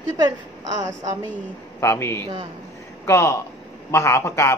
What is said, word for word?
ที่เป็นอ่าสามีสามีก็มหาภกา